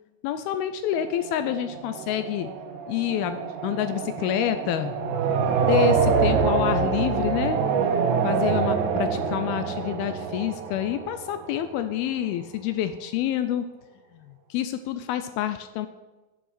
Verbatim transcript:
Não somente ler, quem sabe a gente consegue ir a andar de bicicleta, ter esse tempo ao ar livre, né, fazer uma praticar uma atividade física e passar tempo ali se divertindo, que isso tudo faz parte tam